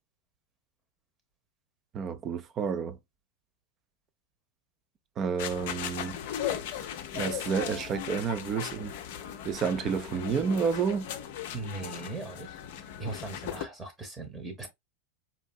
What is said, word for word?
Ja, gute Frage. Ähm, er, ist sehr, er steigt sehr nervös in. Ist er am Telefonieren oder so? Nee, auch nicht. Ich muss sagen, der Lacher ist auch ein bisschen irgendwie